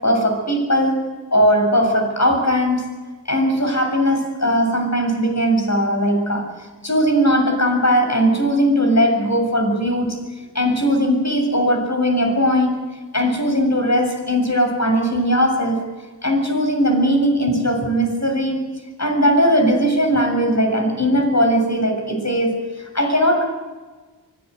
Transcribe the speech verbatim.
perfect people or perfect outcomes. And so happiness uh, sometimes becomes uh, like uh, choosing not to compare and choosing to let go for growth and choosing peace over proving a point and choosing to rest instead of punishing yourself and choosing the meaning instead of misery. And that is a decision language like an inner policy, like it says I cannot